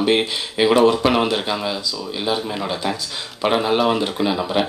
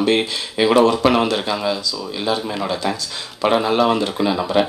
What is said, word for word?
நம்பி என் கூட ஒர்க் பண்ண வந்திருக்காங்க. ஸோ எல்லாருக்குமே என்னோட தேங்க்ஸ். படம் நல்லா வந்திருக்குன்னு நம்புகிறேன்.